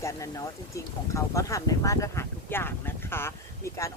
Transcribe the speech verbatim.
กันนะเนาะจริงๆของเขาก็ทำได้มาตรฐานทุกอย่างนะคะมีการ